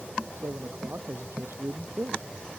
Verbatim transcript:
seven o'clock, I just went to read and sleep.